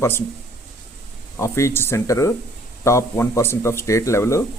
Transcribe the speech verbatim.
percent of each center, top one percent of state level,